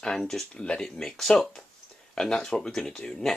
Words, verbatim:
and just let it mix up. And that's what we're going to do next.